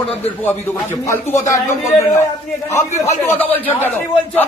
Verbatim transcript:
প্রভাবিত করছে। ফালতু কথা একদম বলবেন না, আপনি ফালতু কথা বলছেন কেন?